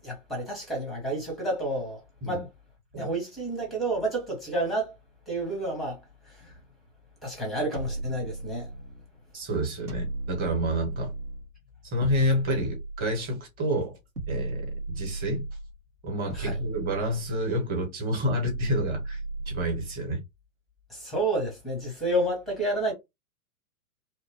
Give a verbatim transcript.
やっぱり確かにまあ外食だと、まあね、美味しいんだけど、まあ、ちょっと違うなっていう部分はまあ確かにあるかもしれないですね。そうですよね。だからまあなんか、その辺やっぱり外食と、えー自炊、まあ結はい。局バランスよくどっちもあるっていうのが一番いいですよね。そうですね。自炊を全くやらない